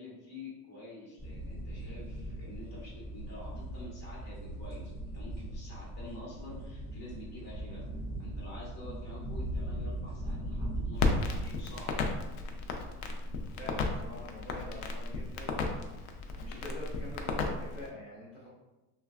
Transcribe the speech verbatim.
فيه كويس، لان انت شايف ان انت مش هت... انت لو حطيت ثماني ساعات هيبقى كويس. انت ممكن في الساعه الثامنة اصلا في ناس بتجيب اخرها. انت لو عايز تقعد كمان فوق الثمانية اربع ساعات انت حاطط نص ساعه. فعلا اه الموضوع ده صعب جدا، مش هتقدر تكمل كفاءة. يعني انت